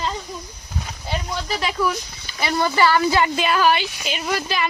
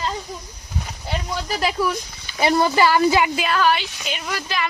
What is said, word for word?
এর মধ্যে দেখুন, এর মধ্যে আম জাগ দেওয়া হয়, এর মধ্যে